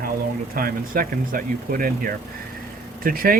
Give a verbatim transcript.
how long the time in seconds that you put in here. To change